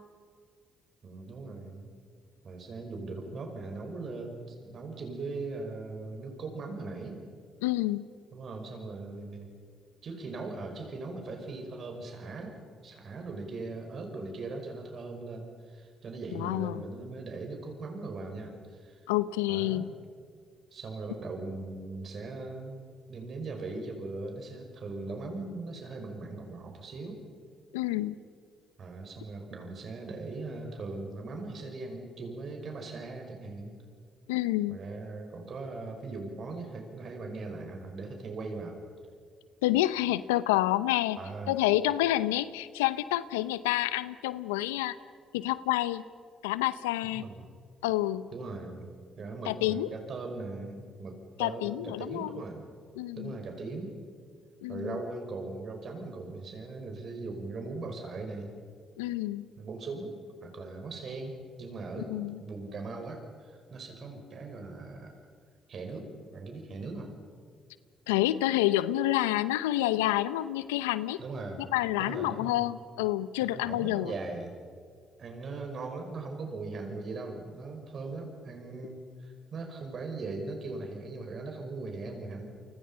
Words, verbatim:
Ừm, đúng rồi. Rồi sẽ dùng từ đút nhốt nè, nấu lên nấu chung với, ờ, nước cốt mắm hồi nãy, Ừm. đúng hông? Xong rồi trước khi nấu ờ, trước khi nấu mình phải phi thơm sả, sả đồ này kia, ớt đồ này kia đó cho nó thơm lên, cho nó dậy mùi lên Wow! mình mới để nước cốt mắm đồ vào nha. Ô kê. Đó, xong rồi bắt đầu mình sẽ nêm nếm gia vị cho vừa, nó sẽ thường lẩu mắm nó sẽ hơi mặn mặn, ngọt ngọt một xíu. Ừm. À, xong rồi bắt đầu mình sẽ để, ơ, thường là mắm thì sẽ đi ăn chung với cá bá xa chẳng hạn. Ừm. Ngoài ra còn có, ơ, ví dụ một món á, hay có thể bạn nghe lạ là để thịt heo quay vào. Tôi biết tôi có nghe, tôi À, thấy trong cái hình ấy, xem TikTok thấy người ta ăn chung với, a, thịt heo quay, cá ba sa, đúng rồi, ừ, đúng rồi, cả cà mực nè, tím, cả tôm nè, mực, cà tím tôm, cà nữa đúng tím, đúng không? rồi, đúng Ừm. rồi, cà tím. Rồi Ừm. rau ăn cùng, rau chấm ăn cùng thì sẽ người ta sẽ dùng rau muống bào sợi nè, Ừm. bông súng hoặc là ngó sen. Nhưng mà ở Ừm. vùng Cà Mau á, nó sẽ có một cái gọi là hẹ nước, bạn có biết hẹ nước không? Thấy tôi thấy giống như là nó hơi dài dài đúng không? Như cây hành ấy, Đúng rồi, nhưng mà lá đúng nó rồi, mọng nó hơn. Ừ, chưa được nó ăn bao mỏng, giờ. nó dài, ăn nó ngon lắm, nó không có mùi hành mùi gì đâu, nó thơm lắm, ăn nó không phải về nó kêu là hẹ nhưng mà thật ra nó không có mùi hẹ, mùi hành.